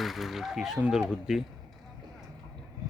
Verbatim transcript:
কি সুন্দর বুদ্ধি।